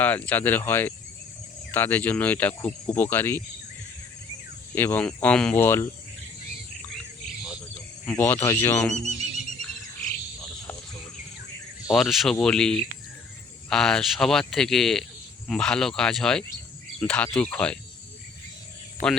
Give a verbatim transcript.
যাদের হয় তাদের জন্য এটা খুব উপকারী এবং অম্বল, বদহজম, অর্শবলি আর সবার থেকে ভালো কাজ হয় ধাতু ক্ষয়।